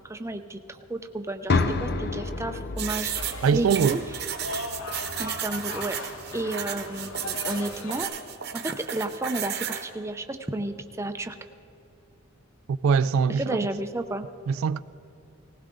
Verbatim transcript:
Franchement, elle était trop trop bonne. Genre, c'était quoi? C'était kefta, fromage. À Istanbul. Istanbul, ouais. Et euh, honnêtement, en fait, la forme elle est assez particulière. Je sais pas si tu connais les pizzas turques. Pourquoi elles sont Est-ce que t'as déjà vu ça ou pas? Elles sont